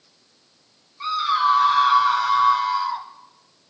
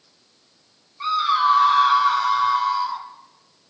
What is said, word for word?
(no speech)